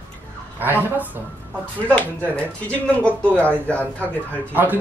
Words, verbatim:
아, 아 해봤어. 아, 둘 다 문제네. 뒤집는 것도 이제 안 타게 잘 뒤집어. 아,